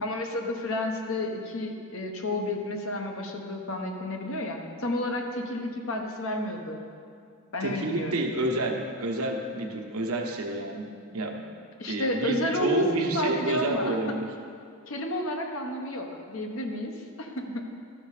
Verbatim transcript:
Ama mesela The Friends'te iki e, çoğul belirtmesine ama başladığı falan eklenebiliyor ya. Tam olarak tekillik ifadesi vermiyordu. Ben Tekillik değil, özel. Özel bir durum, özel şey yani. Ya, İşte e, özel çoğu olması bir şey özel kullanılır. Kelime olarak anlamı yok diyebilir miyiz?